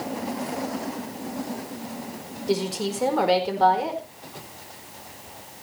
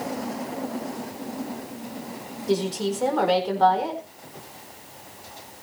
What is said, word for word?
Did you tease him or make him buy it?